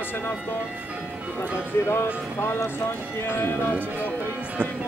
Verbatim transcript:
αυτό, του καταξηρών, θάλασσον και έλασον ο Χριστός.